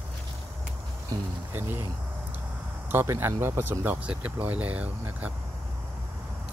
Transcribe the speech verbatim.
อืมแค่นี้เองก็เป็นอันว่าผสมดอกเสร็จเรียบร้อยแล้วนะครับ